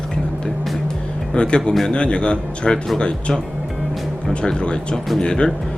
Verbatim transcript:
좋긴 한데. 네. 이렇게 보면은 얘가 잘 들어가 있죠. 네. 그럼 잘 들어가 있죠. 그럼 얘를